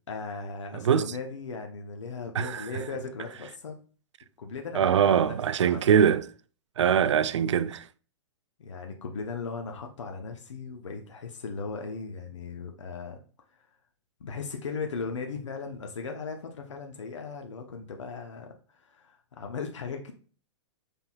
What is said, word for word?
آه اصل بص. الاغنيه دي يعني انا ليها بيها ليا بيها ذكريات خاصه. الكوبليه ده انا بحبه على اه، نفسي عشان عامه. كده. اه، عشان كده. يعني الكوبليه ده اللي هو انا حاطه على نفسي وبقيت احس اللي هو ايه يعني ببقى بحس كلمه الاغنيه دي فعلا. اصل جت عليا فتره فعلا سيئه اللي هو كنت بقى عملت حاجات